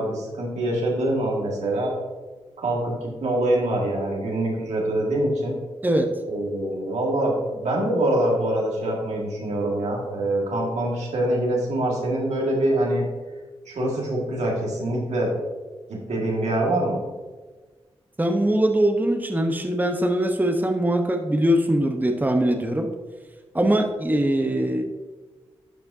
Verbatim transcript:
Sıkıntı yaşadığın an mesela kalkıp gitme olayın var yani günlük ücret ödediğin için. Evet. Ee, valla ben de bu aralar bu arada şey yapmayı düşünüyorum ya. Ee, kamp mamp işlerine giresim var. Senin böyle bir hani şurası çok güzel kesinlikle git dediğin bir yer var mı? Sen Muğla'da olduğun için hani şimdi ben sana ne söylesem muhakkak biliyorsundur diye tahmin ediyorum. Ama eee,